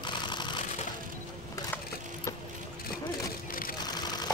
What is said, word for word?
(no speech)